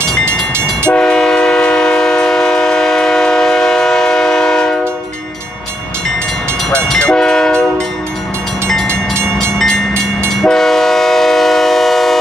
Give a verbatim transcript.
Let's go.